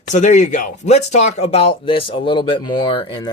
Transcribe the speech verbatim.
So there you go. Let's talk about this a little bit more in the